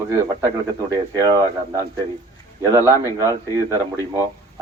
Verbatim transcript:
வட்டக்கழகத்தினுடைய செயலாளராக இருந்தாலும் சரி, எதெல்லாம் எங்களால் செய்து தர முடியுமோ